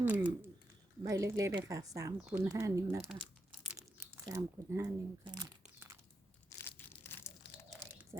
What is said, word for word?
ใบเล็กๆเลยค่ะสามคูณห้านิ้วนะคะสามคูณห้านิ้วค่ะใส่